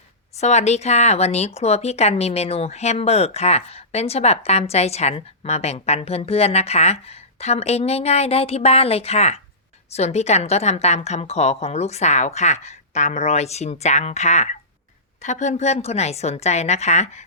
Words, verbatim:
สวัสดีค่ะวันนี้ครัวพี่กันมีเมนูแฮมเบอร์กค่ะเป็นฉบับตามใจฉันมาแบ่งปันเพื่อนๆนะคะทำเองง่ายๆได้ที่บ้านเลยค่ะส่วนพี่กันก็ทำตามคำขอของลูกสาวค่ะตามรอยชินจังค่ะถ้าเพื่อนๆคนไหนสนใจนะคะ